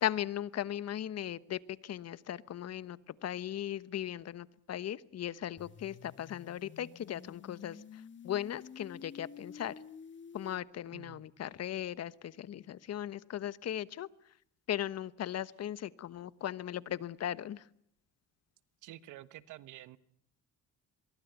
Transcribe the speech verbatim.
También nunca me imaginé de pequeña estar como en otro país, viviendo en otro país, y es algo que está pasando ahorita y que ya son cosas buenas que no llegué a pensar, como haber terminado mi carrera, especializaciones, cosas que he hecho, pero nunca las pensé como cuando me lo preguntaron. Sí, creo que también